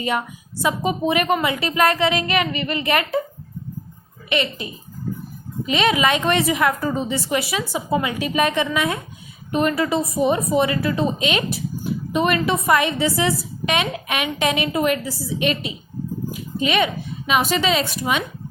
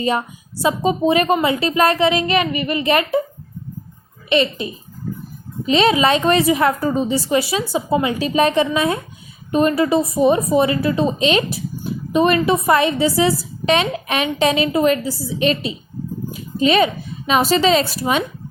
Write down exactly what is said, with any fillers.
या सबको पूरे को मल्टीप्लाई करेंगे and we will get eighty. Clear. Likewise you have to do this question. सबको मल्टीप्लाई करना है. Two into two four, four into two eight, two into five this is ten and ten into eight this is eighty. Clear. Now see the next one.